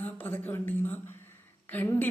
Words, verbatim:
பதக்க வந்தீங்கன்னா கண்டிப்பாக